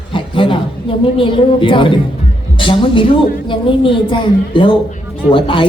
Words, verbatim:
ใครล่ะยังไม่มีลูกจ้ะยังไม่มีลูกยังไม่มีจ้ะแล้วผัวตาย